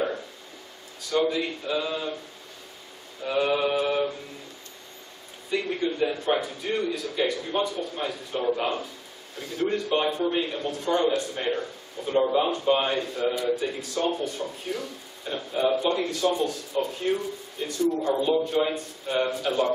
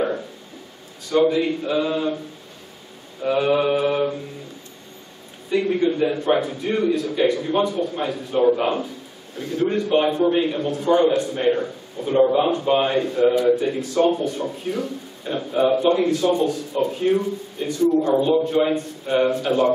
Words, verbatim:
So the um, um, thing we could then try to do is, okay, so we want to optimize this lower bound. And we can do this by forming a Monte Carlo estimator of the lower bound by uh, taking samples from Q and uh, plugging these samples of Q into our log joint uh, and log